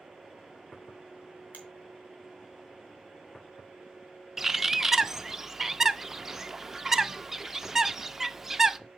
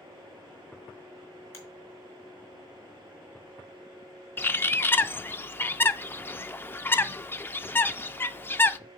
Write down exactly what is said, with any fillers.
(no speech)